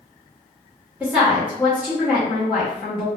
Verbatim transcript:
Besides, what's to prevent my wife from